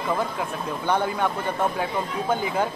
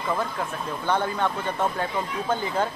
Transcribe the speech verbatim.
Cover कर सकते हो। फिलहाल अभी मैं आपको चलता हूँ प्लेटफॉर्म टू पर लेकर।